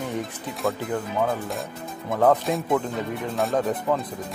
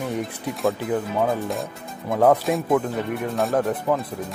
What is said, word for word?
XT particular மாடலில் நம்ம last time போட்டிருந்த வீடியோ நல்ல ரெஸ்பான்ஸ் இருந்துச்சு.